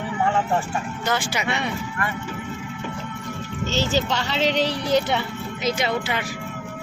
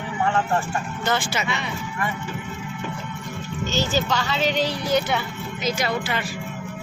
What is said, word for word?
মালা দশ টাকা দশ টাকা এই যে পাহাড়ের এই ইয়েটা এইটা ওঠার